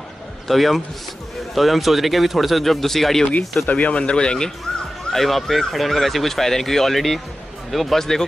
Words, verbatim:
तो अभी हम तो अभी हम सोच रहे कि अभी थोड़ा सा जब दूसरी गाड़ी होगी तो तभी हम अंदर को जाएंगे। अभी वहाँ पे खड़े होने का वैसे कुछ फ़ायदा नहीं, क्योंकि ऑलरेडी देखो बस देखो